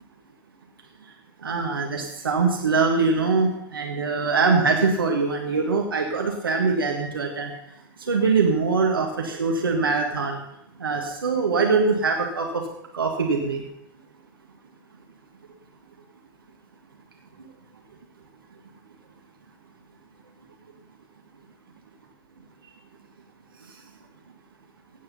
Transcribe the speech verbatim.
Ah, that sounds lovely, you know, and uh, I'm happy for you. And you know, I got a family gathering to attend, so it will be more of a social marathon. Uh, so why don't you have a cup of coffee with me?